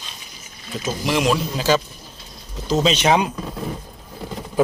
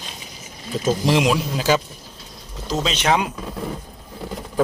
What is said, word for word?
กระจกมือหมุนนะครับประตูไม่ช้ำ